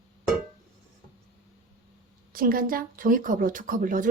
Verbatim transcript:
진간장 종이컵으로 두 컵을 넣어줄